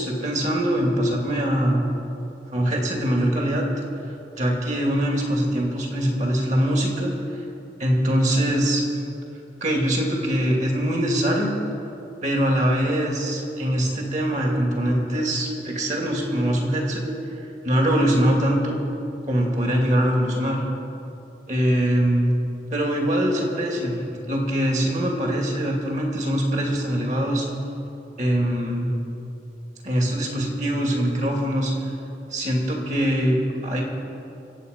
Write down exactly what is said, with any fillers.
Estoy pensando en pasarme a, a un headset de mayor calidad, ya que uno de mis pasatiempos principales es la música. Entonces, ok, yo siento que es muy necesario, pero a la vez en este tema de componentes externos como es un headset, no ha revolucionado tanto como podrían llegar a revolucionar. Eh, pero igual se aprecia. Lo que sí no me parece actualmente son los precios tan elevados en, en estos dispositivos, en micrófonos. Siento que hay